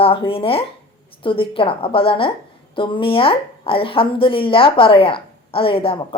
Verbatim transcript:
അല്ലാഹുവിനെ സ്തുതിക്കണം. അപ്പോൾ അതാണ് തുമ്മിയാൽ അൽഹംദുലില്ലാ പറയണം. അത് എഴുതാം മക്കൾ.